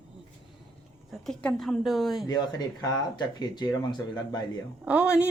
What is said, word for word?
สติ๊กกันทำโดยเลียวอะคาเดตครับจากเพจเจระมังสวิรัตน์บายเลียวโอ้อันนี้